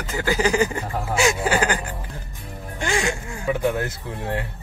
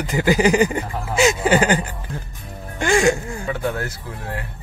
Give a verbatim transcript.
पढ़ता था स्कूल में।